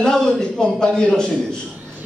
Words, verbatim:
al lado de mis compañeros en eso.